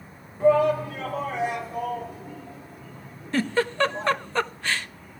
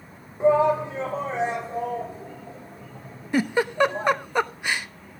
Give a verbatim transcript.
From your asshole.